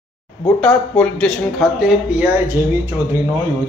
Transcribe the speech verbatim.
Botad police station ખાતે PI જેવી ચૌધરીનો